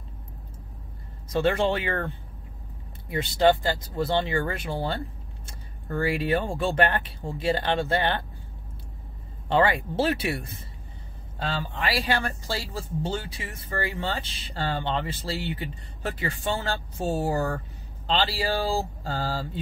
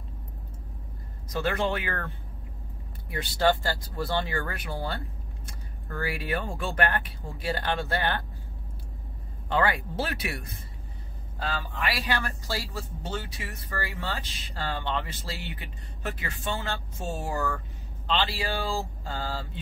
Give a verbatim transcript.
So there's all your your stuff that was on your original one. Radio. We'll go back. We'll get out of that. All right, Bluetooth. Um, I haven't played with Bluetooth very much. Um, obviously, you could hook your phone up for audio. Um, you